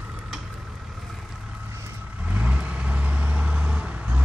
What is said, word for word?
(no speech)